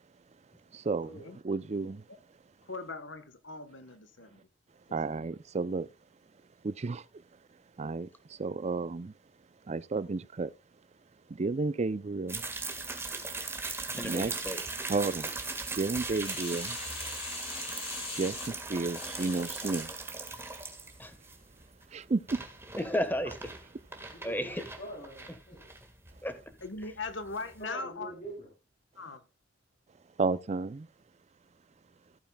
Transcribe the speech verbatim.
So, would you? Quarterback rank has all been in the seventies. All right. So look, would you? All right. So um, I right, start bench cut. Dillon Gabriel. Next, hold on. Dillon Gabriel. Justin Fields. Geno Smith. Wait. As of right now, or all time?